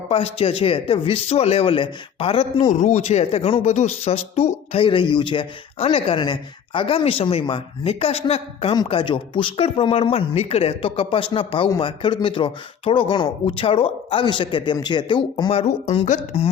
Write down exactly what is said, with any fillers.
કપાસ જે છે તે વિશ્વ લેવલે ભારતનું રૂ છે તે ઘણું બધું સસ્તું થઈ રહ્યું છે. આને કારણે આગામી સમયમાં નિકાસના કામકાજો પુષ્કળ પ્રમાણમાં નીકળે તો કપાસના ભાવમાં ખેડૂત મિત્રો થોડો ઘણો ઉછાળો આવી શકે તેમ છે તેવું અમારું અંગત